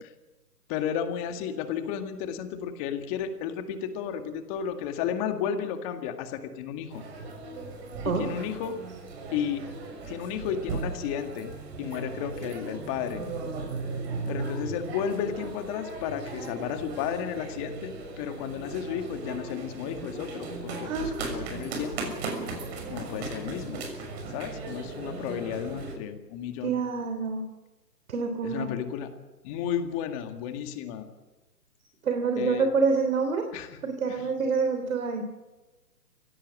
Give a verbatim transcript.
Pero era muy así. La película es muy interesante porque él quiere, él repite todo, repite todo, lo que le sale mal, vuelve y lo cambia, hasta que tiene un hijo. Y tiene un hijo y tiene un hijo y tiene un accidente y muere, creo que el, el padre. Pero entonces él vuelve el tiempo atrás para que salvara a su padre en el accidente, pero cuando nace su hijo ya no es el mismo hijo, es otro. Entonces, como en el tiempo, no puede ser el mismo, ¿sabes? Como es una probabilidad de uno entre un millón. Claro, qué locura. Es una película muy buena, buenísima. Pero no, eh... ¿no recuerdas el nombre? Porque ahora me fijaron todo ahí.